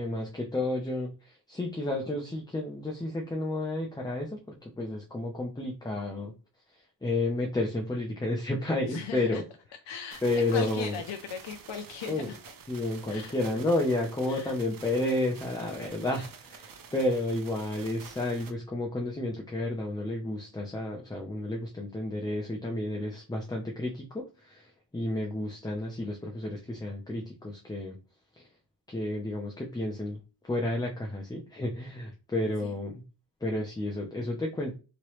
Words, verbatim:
Más que todo yo, sí, quizás yo sí que, yo sí sé que no me voy a dedicar a eso porque pues es como complicado eh, meterse en política en este país, pero, En cualquiera, pero, yo creo que en cualquiera. mm, y en cualquiera, ¿no? Ya como también pereza, la verdad, pero igual es algo, es como conocimiento que de verdad a uno le gusta, sa- o sea, a uno le gusta entender eso y también él es bastante crítico y me gustan así los profesores que sean críticos, que que digamos que piensen fuera de la caja, ¿sí? Sí. Pero, pero sí, eso, eso te cuento.